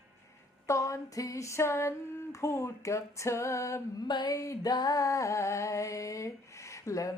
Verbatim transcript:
ตอนที่ฉันพูดกับเธอไม่ได้และ